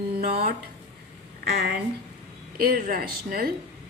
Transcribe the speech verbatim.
not an irrational